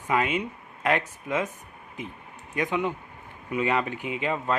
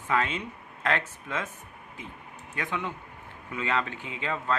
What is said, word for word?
Sine x plus T, yes और no. हम लोग यहाँ पे लिखेंगे क्या, वाई